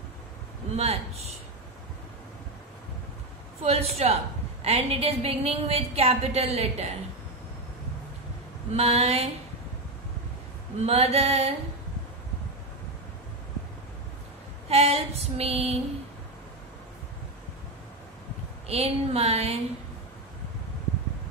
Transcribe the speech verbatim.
much. Full stop. And it is beginning with capital letter. My mother helps me in my